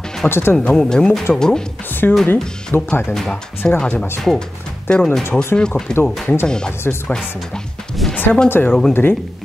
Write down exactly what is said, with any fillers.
어쨌든 너무 맹목적으로 수율이 높아야 된다 생각하지 마시고 때로는 저수율 커피도 굉장히 맛있을 수가 있습니다. 세 번째, 여러분들이